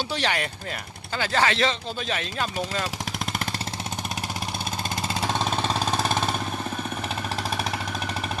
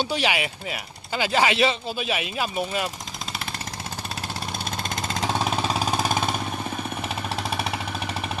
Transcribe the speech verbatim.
ตัวใหญ่เนี่ยขนาดหญ้าเยอะโคนตัวใหญ่ยังย่ำลงนะครับ